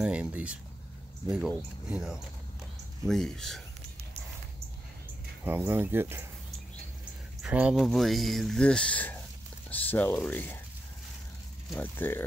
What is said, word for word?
These big old, you know, leaves. I'm gonna get probably this celery right there.